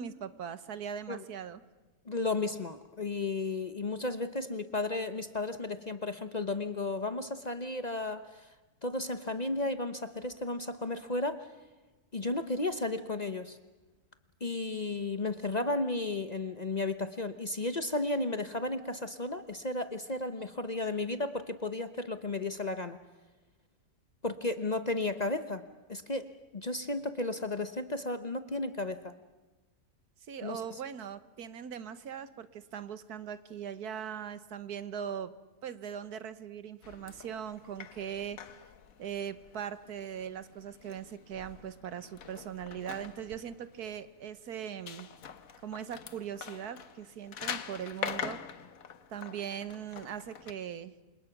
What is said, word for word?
mis papás, salía demasiado. Lo mismo. Y, y muchas veces mi padre, mis padres me decían, por ejemplo, el domingo, vamos a salir a, todos en familia y vamos a hacer esto, vamos a comer fuera. Y yo no quería salir con ellos. Y me encerraba en mi, en, en mi habitación. Y si ellos salían y me dejaban en casa sola, ese era, ese era el mejor día de mi vida porque podía hacer lo que me diese la gana. Porque no tenía cabeza. Es que yo siento que los adolescentes ahora no tienen cabeza. Sí, No o sé si- bueno, tienen demasiadas porque están buscando aquí y allá, están viendo pues de dónde recibir información, con qué eh, parte de las cosas que ven se quedan pues para su personalidad. Entonces yo siento que ese, mm, como esa curiosidad que sienten por el mundo también hace que